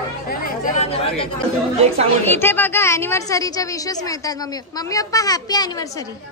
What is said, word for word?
इथे बघा अॅनिव्हर्सरीच्या विशेष मिळतात. Mummy mummy papa happy anniversary.